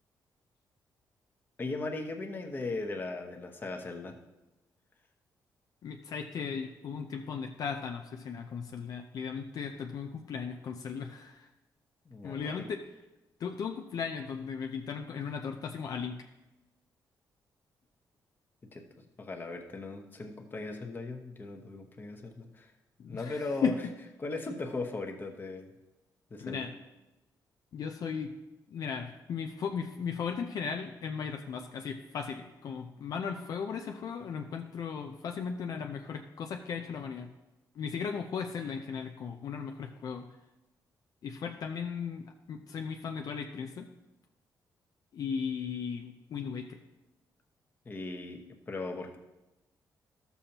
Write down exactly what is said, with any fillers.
Oye, Mari, ¿qué opináis de, de la, de la saga Zelda? Sabes que hubo un tiempo donde estaba tan obsesionada con Zelda. Literalmente hasta tuve un cumpleaños con Zelda. Como Ya, guay. literalmente tu- tuve un cumpleaños donde me pintaron en una torta así como a Link. Qué chistoso. Ojalá verte no ser un cumpleaños de Zelda yo. Yo no tuve cumpleaños de Zelda. No, pero ¿cuáles son tus juegos favoritos de, de Zelda? Mira, yo soy. Mira, mi, fu- mi, mi favorito en general es Majora's Mask, así fácil. Como mano al fuego por ese juego, lo encuentro fácilmente una de las mejores cosas que ha hecho la humanidad. Ni siquiera como juego de Zelda en general, es como uno de los mejores juegos. Y fue también. Soy muy fan de Twilight Princess y Wind Waker. Y, pero, ¿por qué?